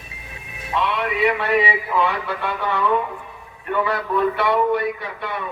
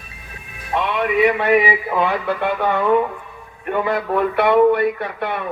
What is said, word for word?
और ये मैं एक और बताता हूँ, जो मैं बोलता हूँ वही करता हूँ।